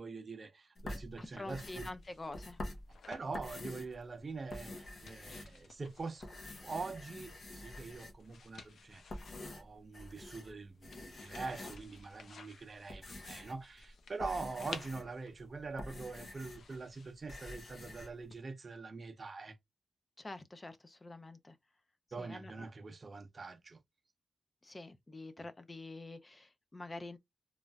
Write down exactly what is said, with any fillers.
voglio dire, la situazione affronti tante cose. Però devo dire, alla fine eh, se fosse oggi, che io comunque una, cioè, ho un vissuto diverso, quindi magari non mi creerei problemi, no? Però oggi non l'avrei, cioè quella era proprio eh, quel- quella situazione è stata dettata dalla leggerezza della mia età, eh. Certo, certo, assolutamente. I Sì, giovani eh, no, abbiano anche questo vantaggio. sì, di tra di magari